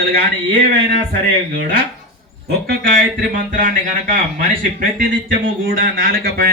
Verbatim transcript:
కానీ ఏవైనా సరే కూడా ఒక్క గాయత్రి మంత్రాన్ని గనక మనిషి ప్రతినిత్యము కూడా నాలుక పైన